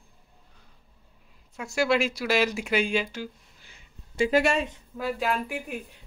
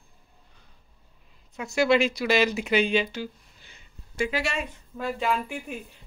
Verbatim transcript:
सबसे बड़ी चुड़ैल दिख रही है तू। देखिए गाइस, मैं जानती थी